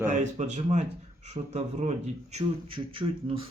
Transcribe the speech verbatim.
Пытаюсь поджимать, что-то вроде чуть-чуть, ну